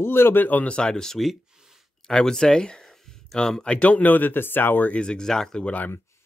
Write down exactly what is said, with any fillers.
a little bit on the side of sweet, I would say. Um, I don't know that the sour is exactly what I'm